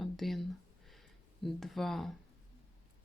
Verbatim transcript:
Один, два,